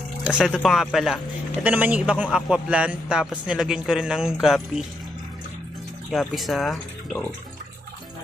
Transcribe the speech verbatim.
Tapos ito pa nga pala. Ito naman yung iba kong aqua plant. Tapos nilagyan ko rin ng gapi. Gapi sa loob.